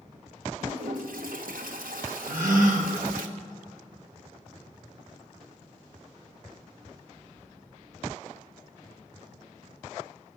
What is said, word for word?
(no speech)